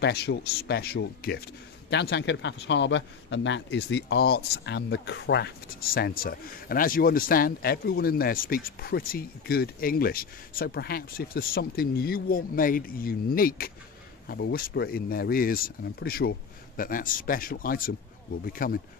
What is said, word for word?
special, special gift. Downtown Coat of Paphos Harbour, and that is the Arts and the Craft Centre. And as you understand, everyone in there speaks pretty good English. So perhaps if there's something you want made unique, have a whisper in their ears, and I'm pretty sure that that special item will be coming.